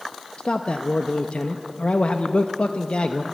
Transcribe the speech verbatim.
Stop that, Lord the Lieutenant, or I will have you both fucking gagged.